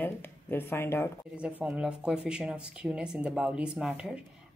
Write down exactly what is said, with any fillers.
We'll find out there is a formula of coefficient of skewness in the Bowley's matter.